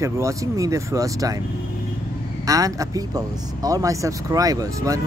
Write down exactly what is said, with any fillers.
If you're watching me the first time and a people's or my subscribers when